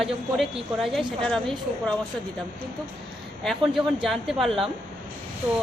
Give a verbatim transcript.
যোগাযোগ করে কি করা যায় সেটার আমি সুপরামর্শ দিতাম। কিন্তু এখন যখন জানতে পারলাম